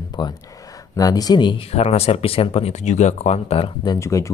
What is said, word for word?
handphone. Nah, di sini karena servis handphone itu juga counter dan juga